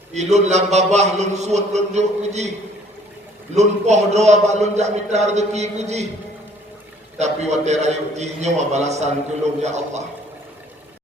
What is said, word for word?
Ilun lambabah, lun suat, lun juk keji. Lun poh doa, balun jak minta rezeki keji. Tapi watai rayu ji nyawa balasan kelung ya Allah.